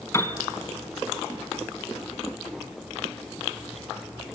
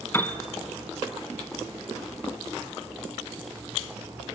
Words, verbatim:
(no speech)